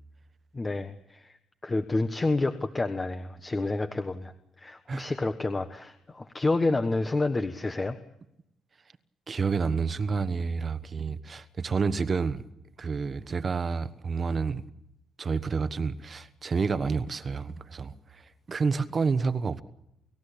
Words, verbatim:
네. 그 눈치운 기억밖에 안 나네요. 지금 생각해 보면. 혹시 그렇게 막 어, 기억에 남는 순간들이 있으세요? 기억에 남는 순간이라기. 근데 저는 지금 그 제가 복무하는 저희 부대가 좀 재미가 많이 없어요. 그래서 큰 사건인 사고가 없고